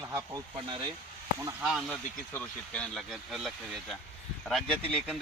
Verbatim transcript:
हा पाऊस पडणार आहे म्हणून हा अंदाज देखील सर्व शेतकऱ्यांना लक्षात घ्यायचा. राज्यातील एकंदर